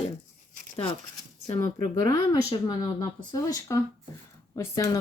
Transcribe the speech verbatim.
Так, це ми прибираємо. Ще в мене одна посилочка. Ось ця